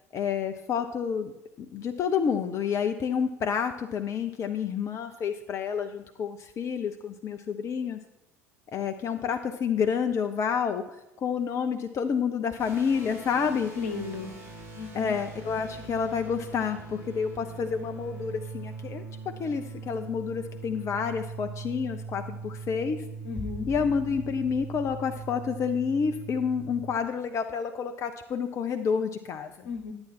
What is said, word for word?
é, foto de todo mundo. E aí tem um prato também que a minha irmã fez para ela junto com os filhos, com os meus sobrinhos, é, que é um prato assim grande, oval, com o nome de todo mundo da família, sabe? Lindo. É, eu acho que ela vai gostar, porque daí eu posso fazer uma moldura assim, tipo aqueles, aquelas molduras que tem várias fotinhos, quatro por seis, uhum. E eu mando imprimir, coloco as fotos ali e um, um quadro legal para ela colocar tipo no corredor de casa. Uhum.